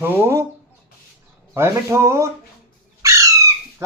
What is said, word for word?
मिठू ओए मिठू